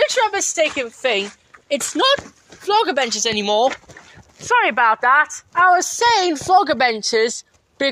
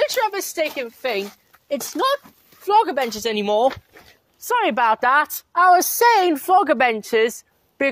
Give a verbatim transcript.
picture of mistaken thing. It's not vlogger benches anymore. Sorry about that. I was saying vlogger benches